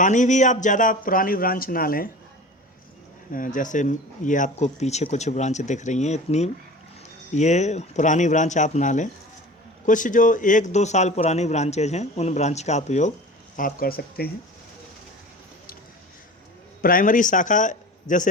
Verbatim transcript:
पुरानी भी आप ज़्यादा पुरानी ब्रांच ना लें, जैसे ये आपको पीछे कुछ ब्रांच दिख रही हैं, इतनी ये पुरानी ब्रांच आप ना लें। कुछ जो एक दो साल पुरानी ब्रांचेज हैं उन ब्रांच का उपयोग आप कर सकते हैं। प्राइमरी शाखा जैसे